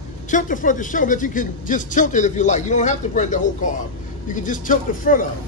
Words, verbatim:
Tilt the front to show that you can just tilt it if you like. You don't have to bring the whole car up. You can just tilt the front up.